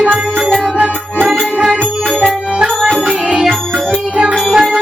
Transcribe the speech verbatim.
(no speech)